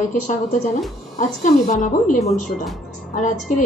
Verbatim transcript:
সবাইকে স্বাগত জানাই। আজকে আমি বানাবো লেমন সোডা। আর আজকের